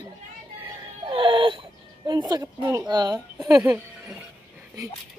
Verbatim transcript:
Ang sakit dun ah.